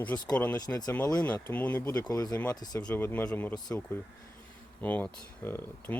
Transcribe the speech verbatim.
Вже скоро почнеться малина, тому не буде коли займатися вже ведмежому розсилкою. От. Тому